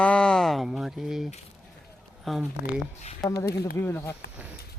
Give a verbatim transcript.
আমারে আমরে আমাদের কিন্তু বিভিন্ন